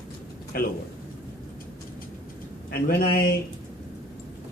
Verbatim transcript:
hello world. And when I